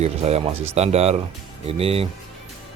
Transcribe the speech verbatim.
Saya masih standar. Ini